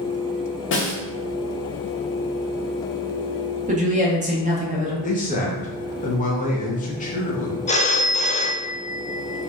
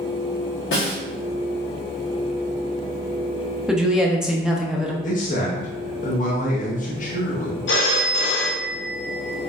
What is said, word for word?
But Juliet had seen nothing of it. He sat and while I answered cheerily,